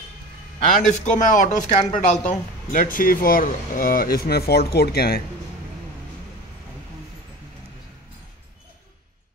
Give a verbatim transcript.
And इसको मैं auto scan पे डालता हूँ, लेट्स सी फॉर इसमें फॉल्ट कोड क्या है।